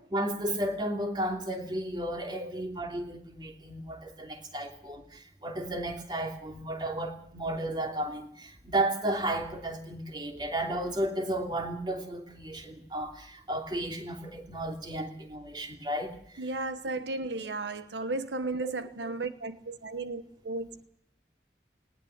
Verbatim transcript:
Once the September comes every year, everybody will be waiting. What is the next iPhone? What is the next iPhone? What are what models are coming? That's the hype that has been created, and also it is a wonderful creation, uh, uh, creation of a technology and innovation, right? Yeah, certainly. Yeah, it's always come in the September. It catches eye and it's so exciting.